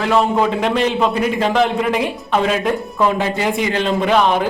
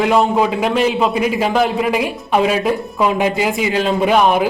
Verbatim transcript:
Long കോട്ടിന്റെ mail പപ്പിനെ എടുക്കാൻ താല്പര്യം ഉണ്ടെങ്കിൽ അവരായിട്ട് കോൺടാക്ട് ചെയ്യുക. സീരിയൽ നമ്പർ ആറ്